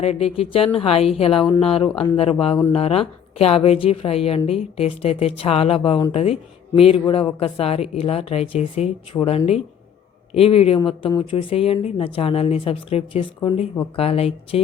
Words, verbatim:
Reddy kitchen hi, ఎలా ఉన్నారు? అందరు బాగున్నారా? క్యాబేజీ ఫ్రై అండి. టేస్ట్ అయితే చాలా బాగుంటుంది. మీరు కూడా ఒక్కసారి ఇలా ట్రై చేసి చూడండి. ఈ వీడియో మొత్తము చూసేయండి. నా ఛానల్ని సబ్స్క్రైబ్ చేసుకోండి. ఒక్క లైక్ చేయండి.